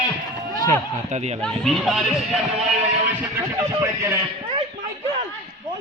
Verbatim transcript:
हातात यायला